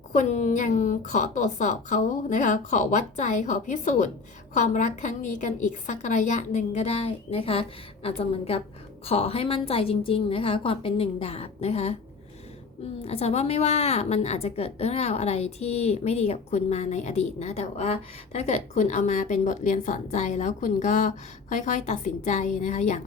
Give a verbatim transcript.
คุณยังขอตรวจสอบเขานะคะขอวัดใจขอพิสูจน์ความรักครั้งนี้กันอีกสักระยะหนึ่งก็ได้นะคะอาจจะเหมือนกับขอให้มั่นใจจริงๆนะคะความเป็นหนึ่งดาบนะคะอาจารย์ว่าไม่ว่ามันอาจจะเกิดเรื่องราวอะไรที่ไม่ดีกับคุณมาในอดีตนะแต่ว่าถ้าเกิดคุณเอามาเป็นบทเรียนสอนใจแล้วคุณก็ค่อยๆตัดสินใจนะคะอย่าง